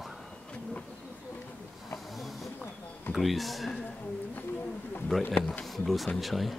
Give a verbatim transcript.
Greece, bright and blue sunshine.